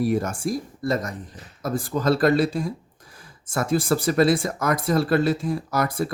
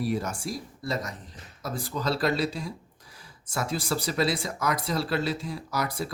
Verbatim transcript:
ये राशि लगाई है। अब इसको हल कर लेते हैं साथियों। सबसे पहले इसे आठ से हल कर लेते हैं। आठ से